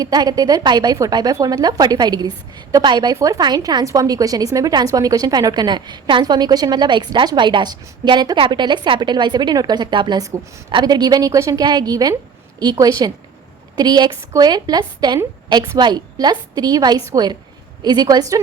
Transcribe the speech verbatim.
कितना है कहते इधर pi by four, pi by four मतलब फोर्टी फाइव डिग्रीज। तो pi by four find transformed equation, इसमें भी ट्रांसफॉर्म इक्वेशन फाइंड आउट करना है। ट्रांसफॉर्म इक्वेशन मतलब एक्स डैश वाई डैश, यानी तो कैपिटल एक्स कैपिटल वाई से भी डिनोट कर सकते हैं आप प्लस को। अब इधर गिवन इक्वेशन क्या है, given equation three x square plus ten x Y plus three Y square is equals to